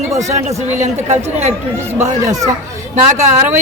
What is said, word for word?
వస్తాయంటే అసలు వీళ్ళు ఎంత కల్చరల్ యాక్టివిటీస్ బాగా చేస్తాం. నాకు అరవై